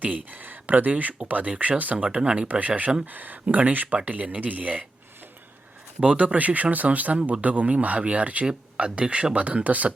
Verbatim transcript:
माहिती प्रदेश उपाध्यक्ष संघटन आणि प्रशासन गणेश पाटील यांनी दिली आहे. बौद्ध प्रशिक्षण संस्थान बुद्धभूमी महाविहारचे अध्यक्ष भदंत सत्य